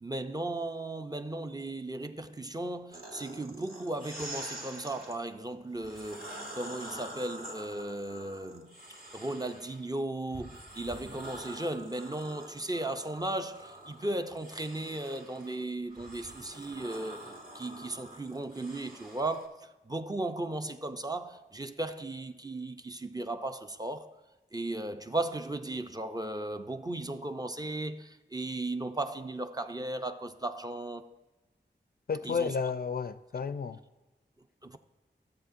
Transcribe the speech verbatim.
Mais non, maintenant, les, les répercussions, c'est que beaucoup avaient commencé comme ça. Par exemple, euh, comment il s'appelle euh, Ronaldinho, il avait commencé jeune. Maintenant, tu sais, à son âge, il peut être entraîné euh, dans des, dans des soucis euh, qui, qui sont plus grands que lui, tu vois. Beaucoup ont commencé comme ça. J'espère qu'il qu'il, qu'il subira pas ce sort. Et euh, tu vois ce que je veux dire? Genre, euh, beaucoup, ils ont commencé et ils n'ont pas fini leur carrière à cause de l'argent. En fait, Ils ouais, ont, là, ouais, carrément.